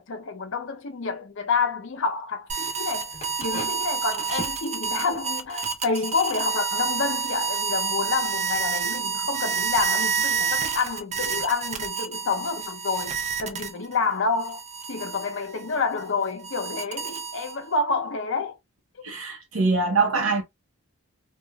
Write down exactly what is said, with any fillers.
trở thành một nông dân chuyên nghiệp, người ta đi học thạc sĩ này, tiến sĩ này, còn em chị thì đang cày cuốc để học làm nông dân chị ạ. Tại vì là muốn là một ngày nào đấy mình không cần đi làm nữa, mình tự sản xuất thức ăn, mình tự ăn, mình tự sống được rồi, cần gì phải đi làm đâu, chỉ cần có cái máy tính thôi là được rồi, kiểu thế đấy chị. Em vẫn mơ mộng thế đấy. Thì đâu có ai